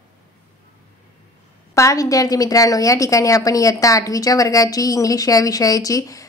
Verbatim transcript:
पहा विद्यार्थी मित्रांनो, या ठिकाणी आपण इयत्ता आठवीच्या वर्गाची इंग्लिश या विषयाची